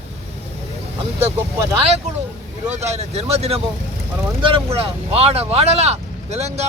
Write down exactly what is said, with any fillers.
అంత గొప్ప నాయకుడు ఈరోజు ఆయన జన్మదినము. మనం అందరం కూడా వాడ వాడలా తెలంగాణ